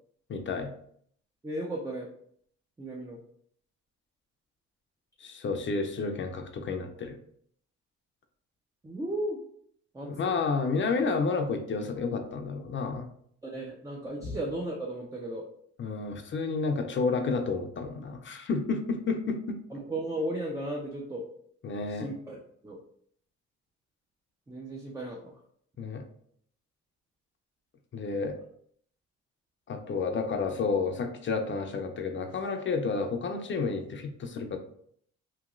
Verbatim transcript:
みたい。えー、よかったね。南の。そう、出場権獲得になってる。うーまあ、南野はモナコ行ってよさが良かったんだろうな。だね。なんか一時はどうなるかと思ったけど、うん、普通になんか凋落だと思ったもんな。あ、もうこのまま終わりなんかなってちょっと心ね配だけど、全然心配なかったわ。ね。で、あとは、だからそう、さっきちらっと話したかったけど、中村敬斗は他のチームに行ってフィットするかっ